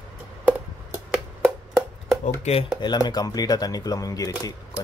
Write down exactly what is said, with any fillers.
Okay, எல்லாமே கம்ப்ளீட்டாக தண்ணிக்குள்ளே முங்கிருச்சு.